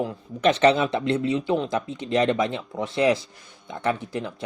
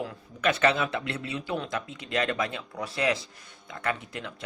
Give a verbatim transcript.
Bukan sekarang tak boleh beli untung, tapi dia ada banyak proses. Takkan kita nak